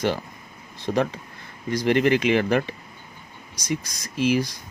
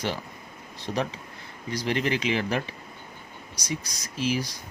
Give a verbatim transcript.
So, so that it is very very clear that six is